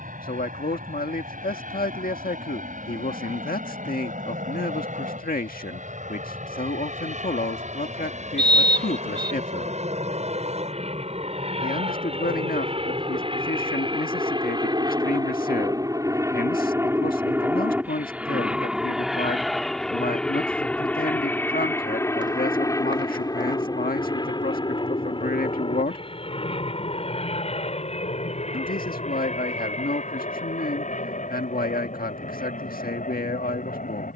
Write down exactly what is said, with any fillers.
so I closed my lips as tightly as I could. He was in that state of nervous prostration which so often follows protracted but fruitless effort. He understood well enough that his position necessitated extreme reserve, hence it was in the most honest tone that he replied, "Why, not the pretended drunkard who dazzled Mother Chopin's eyes with the prospect of a brilliant reward. And this is why I have no Christian name, and why I can't exactly say where I was born."